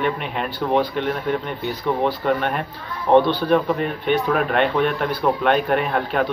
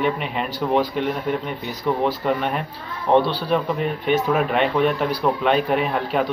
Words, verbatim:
अपने हैंड्स को वॉश कर लेना, फिर अपने फेस को वॉश करना है। और दोस्तों जब आपका फेस थोड़ा ड्राई हो जाए तब इसको अप्लाई करें हल्के हाथों